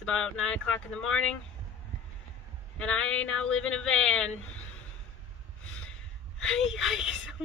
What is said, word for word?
It's about nine o'clock in the morning, and I now live in a van.